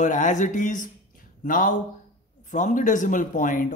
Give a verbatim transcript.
as it is. Now from the decimal point